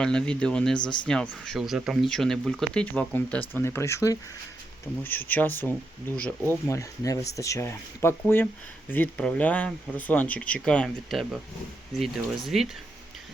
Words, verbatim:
відео не засняв, що вже там нічого не булькотить, вакуум-тест вони пройшли, тому що часу дуже обмаль не вистачає. Пакуємо, відправляємо. Русланчик, чекаємо від тебе відеозвіт.